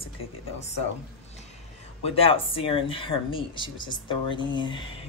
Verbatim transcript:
to cook it though. So without searing her meat, she would just throw it in